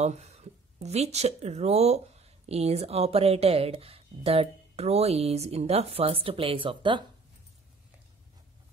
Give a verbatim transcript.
which row is operated, that row is in the first place of the